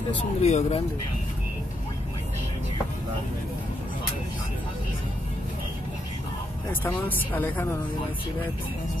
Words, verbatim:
Es un río grande. Estamos alejándonos de la ciudad.